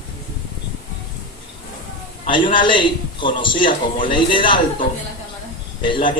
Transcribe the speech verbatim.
Hay una ley conocida como ley de Dalton, es la que